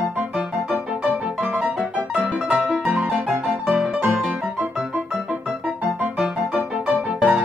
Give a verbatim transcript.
(no speech)